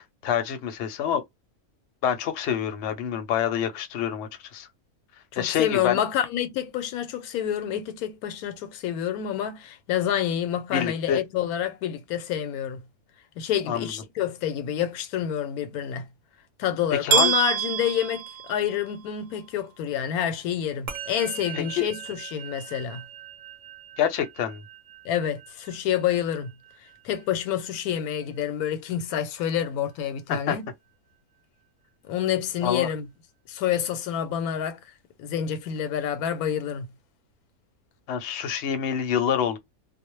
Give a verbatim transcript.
tercih meselesi ama ben çok seviyorum ya, bilmiyorum, bayağı da yakıştırıyorum açıkçası. Ya Çok şey gibi sevmiyorum. ben Makarnayı tek başına çok seviyorum. Eti tek başına çok seviyorum ama lazanyayı makarna ile birlikte et olarak birlikte sevmiyorum. Şey gibi anladım. içli köfte gibi yakıştırmıyorum birbirine. Tad Peki olarak. Onun hangi haricinde yemek ayrımım pek yoktur yani. Her şeyi yerim. En sevdiğim şey peki sushi mesela. gerçekten mi? Evet, sushi'ye bayılırım. Tek başıma sushi yemeye giderim. Böyle king size söylerim ortaya bir tane. Onun hepsini Allah, yerim. Soya sosuna banarak zencefille beraber bayılırım. ben sushi yemeyeli yıllar oldu.